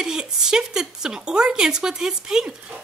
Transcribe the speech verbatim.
It shifted some organs with his paint.